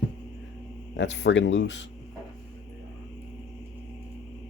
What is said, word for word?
That's friggin' loose.